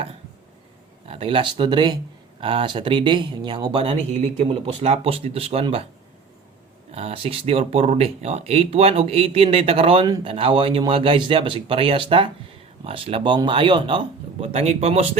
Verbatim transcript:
Atay last to dre uh, sa three D yang uban ani hilig kay mo lapos-lapos dito sa kuan ba. Uh, six D or four D, no? eight one og eighteen day ta karon. Tan-awa inyo mga guys dia basig parehas ta. Mas labong maayo, no? Butangig pa mo